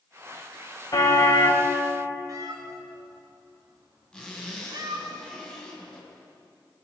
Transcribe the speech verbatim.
(no speech)